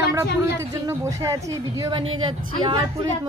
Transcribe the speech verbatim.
আমরা পুরোহিতের জন্য বসে আছি, ভিডিও বানিয়ে যাচ্ছি। আর পুরোহিত